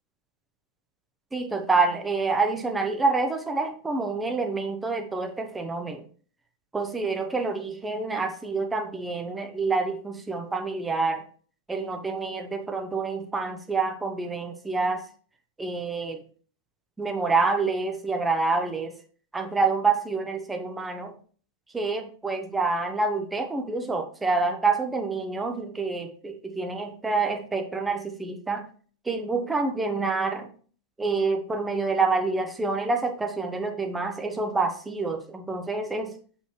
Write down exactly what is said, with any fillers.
Sí, total. Eh, adicional, las redes sociales es como un elemento de todo este fenómeno. Considero que el origen ha sido también la disfunción familiar, el no tener de pronto una infancia, convivencias eh, memorables y agradables, han creado un vacío en el ser humano que pues ya en la adultez incluso, se dan casos de niños que, que tienen este espectro narcisista que buscan llenar eh, por medio de la validación y la aceptación de los demás esos vacíos. Entonces es